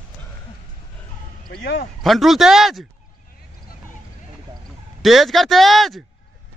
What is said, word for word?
भैया फंटूल तेज तेज कर तेज